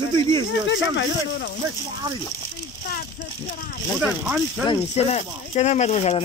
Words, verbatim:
对地是上买卖多少？卖十八的有。那你现在现在卖多少钱了？